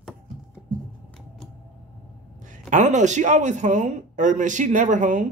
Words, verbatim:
I don't know. Is she always home? Or, I mean, she never home?